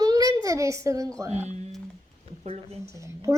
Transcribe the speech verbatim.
폼렌즈를 쓰는 거야. 음, 볼록 렌즈는요?